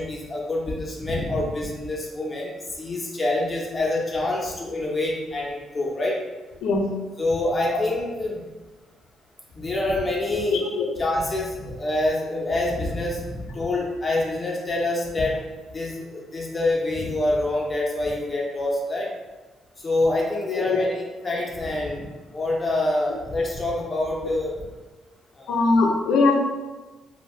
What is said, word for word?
is a good businessman or businesswoman sees challenges as a chance to innovate and grow, right? Yes. So I think there are many chances as as business told as business tell us that this this the way you are wrong, that's why you get lost, right? So I think there are many sides, and what uh, let's talk about uh, Uh, we have